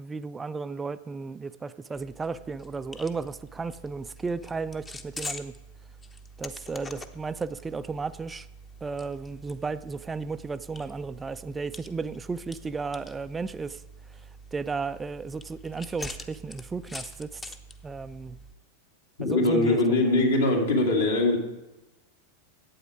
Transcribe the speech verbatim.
wie du anderen Leuten jetzt beispielsweise Gitarre spielen oder so, irgendwas, was du kannst, wenn du einen Skill teilen möchtest mit jemandem, das, das, du meinst halt, das geht automatisch, äh, sobald, sofern die Motivation beim anderen da ist und der jetzt nicht unbedingt ein schulpflichtiger äh, Mensch ist, der da äh, so zu, in Anführungsstrichen im Schulknast sitzt. Ähm, also genau, so nee, nee, genau, genau, der Lehrling